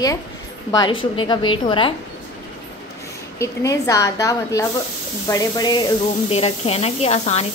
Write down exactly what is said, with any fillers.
ये बारिश रुकने का वेट हो रहा है। इतने ज़्यादा मतलब बड़े बड़े रूम दे रखे हैं ना कि आसानी